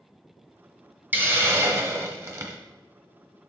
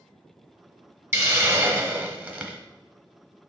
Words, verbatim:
(no speech)